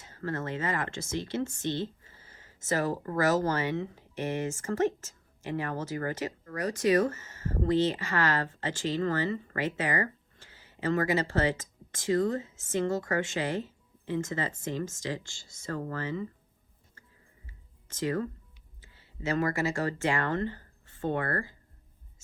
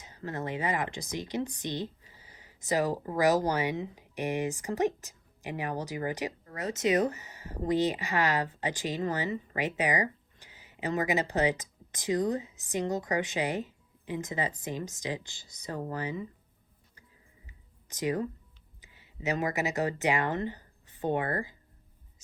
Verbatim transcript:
I'm going to lay that out just so you can see. So row one is complete. And now we'll do row two. Row two, we have a chain one right there. And we're going to put two single crochet into that same stitch. So one, two. Then we're going to go down four,